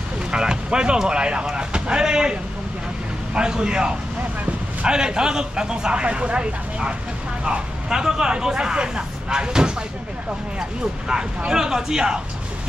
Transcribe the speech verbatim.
好来，外公好来啦，好来，来嘞，来过去哦，来嘞，头个人讲啥？啊，好，头个人讲啥？来，来，伊有大只哦。